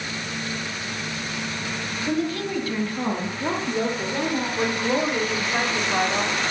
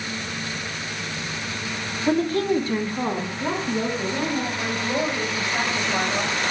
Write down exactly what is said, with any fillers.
When the king returned home, Rocky Oko ran out for his glorious and sacrifice.